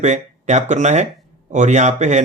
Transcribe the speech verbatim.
पे टैप करना है और यहाँ पे है